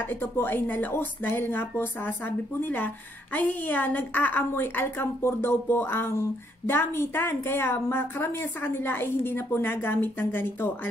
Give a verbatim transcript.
At ito po ay nalaos dahil nga po sa sabi po nila ay uh, nag-aamoy alkampor daw po ang damitan. Kaya karamihan sa kanila ay hindi na po nagamit ng ganito.